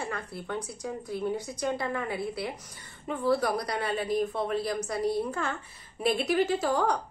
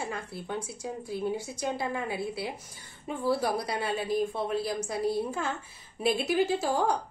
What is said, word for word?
నాకు three points ఇచ్చాను, three minutes ఇచ్చేయంటన్నా అని అడిగితే నువ్వు దొంగతనాలని, ఫౌల్ గేమ్స్ అని ఇంకా నెగిటివిటీతో